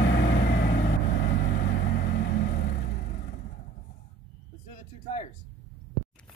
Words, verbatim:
Let's do the two tires.